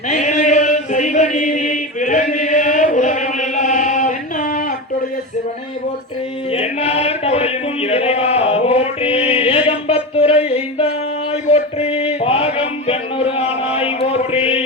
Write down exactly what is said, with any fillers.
செய்வநீதி பிறந்திய உலகமெல்லாம் எந்நாட்டுடைய சிவனை போற்றி எந்நாட்டுடையும் இறைவா போற்றி ஏகம்பத்துரை ஐந்தாய் போற்றி பாகம் பெண்ணொரு ஆனாய் போற்றி